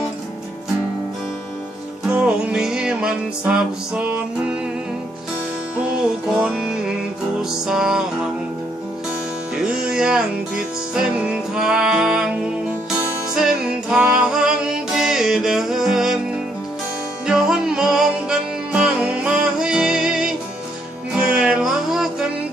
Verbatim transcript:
โลกนี้มันสับสนผู้คนผู้สร้างยื้อย่างผิดเส้นทางเส้นทางที่เดินย้อนมองกันมั่งไหมเหนื่อยล้ากัน